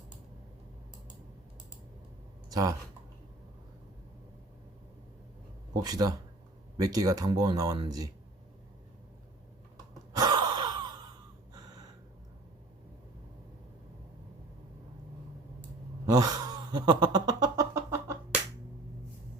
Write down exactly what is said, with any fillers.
자, 봅시다. 몇 개가 당번호 나왔는지. 아